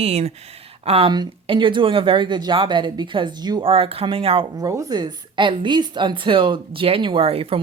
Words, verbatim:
Um, and you're doing a very good job at it because you are coming out roses at least until January from